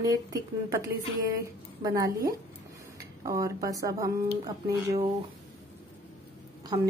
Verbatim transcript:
ये थिक पतली सी ये बना लिए और बस अब हम अपने जो हमने